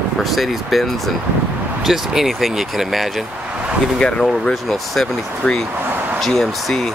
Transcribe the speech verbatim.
Mercedes-Benz and just anything you can imagine. Even got an old original seventy-three G M C